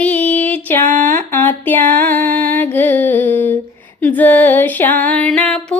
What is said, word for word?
च्या त्याग जशाणा